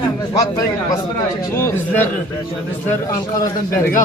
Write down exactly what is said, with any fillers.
Bizler bizler Ankara'dan Berga